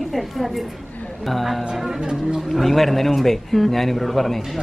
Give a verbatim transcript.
നീ വരുന്നതിന് മുമ്പേ ഞാൻ ഇവരോട് പറഞ്ഞേ